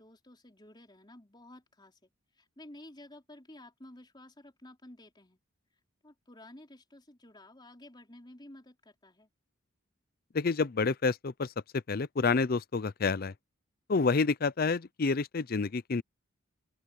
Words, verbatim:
दोस्तों से जुड़े रहना बहुत खास है। वे नई जगह पर भी आत्मविश्वास और अपनापन देते हैं और पुराने रिश्तों से जुड़ाव आगे बढ़ने में भी मदद करता है। देखिए, जब बड़े फैसलों पर सबसे पहले पुराने दोस्तों का ख्याल आए, तो वही दिखाता है कि ये रिश्ते ज़िंदगी की